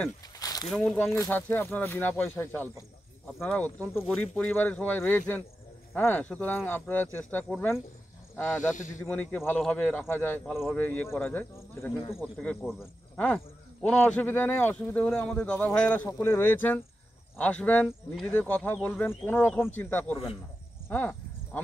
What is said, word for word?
তৃণমূল কংগ্রেস আছে, আপনারা বিনা পয়সায় চাল পান। আপনারা অত্যন্ত গরিব পরিবারে সবাই রয়েছেন, হ্যাঁ, সুতরাং আপনারা চেষ্টা করবেন যাতে দিদিমণিকে ভালোভাবে রাখা যায়, ভালোভাবে ইয়ে করা যায়, সেটা কিন্তু প্রত্যেকে করবেন। হ্যাঁ, কোনো অসুবিধা নেই। অসুবিধা হলে আমাদের দাদা ভাইয়েরা সকলে রয়েছেন, আসবেন, নিজেদের কথা বলবেন, কোনো রকম চিন্তা করবেন না। হ্যাঁ,